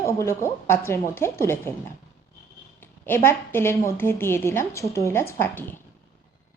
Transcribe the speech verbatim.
ওগুলোকেও পাত্রের মধ্যে তুলে ফেললাম। এবার তেলের মধ্যে দিয়ে দিলাম ছোটো এলাচ ফাটিয়ে।